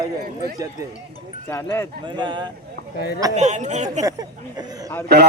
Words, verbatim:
चालत मला